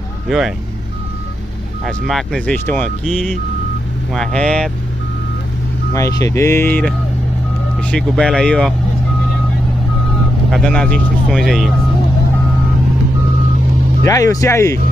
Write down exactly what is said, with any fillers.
Viu aí? As máquinas estão aqui. Uma reta, uma enxadeira. O Chico Belo aí, ó, tá dando as instruções aí. Já eu, se aí.